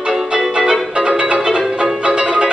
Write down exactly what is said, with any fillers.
(no speech)